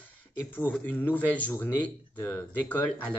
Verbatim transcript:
et pour une nouvelle journée d'école à la